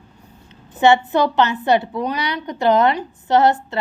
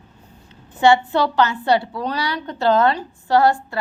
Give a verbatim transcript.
સાતસો પાસઠ પૂર્ણાંક ત્રણ સહસ્ત્રાંશ